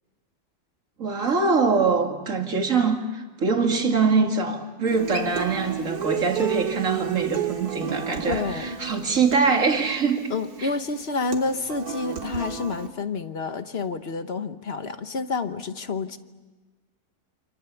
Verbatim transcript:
哇哦，感觉上不用去到那种日本啊那样子的国家，就可以看到很美的风景了，感觉对，好期待。嗯，因为新西兰的四季它还是蛮分明的，而且我觉得都很漂亮。现在我们是秋季。